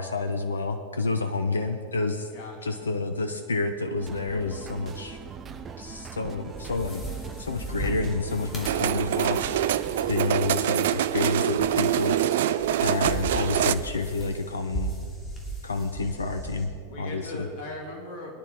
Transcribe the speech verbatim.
side as well, because it was a home game. It was yeah. just the, the spirit that was there. It was so much, so, so, so much greater and so much cheer for like a common, common team for our team. We get to, I remember